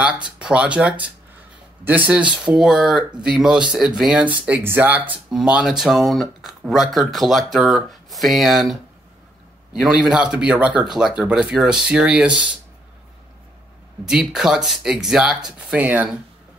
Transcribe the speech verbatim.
exact project. This is for the most advanced exact monotone record collector fan. You don't even have to be a record collector, but if you're a serious deep cuts exact fan,